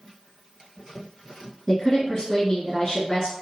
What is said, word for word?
They couldn't persuade me that I should rest